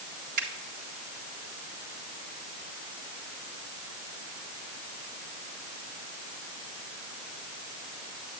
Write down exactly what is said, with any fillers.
(no speech)